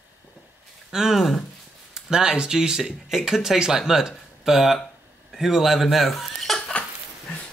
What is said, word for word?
Mmm, that is juicy. It could taste like mud, but who will ever know?